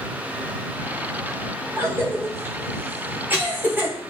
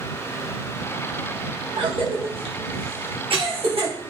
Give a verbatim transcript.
(no speech)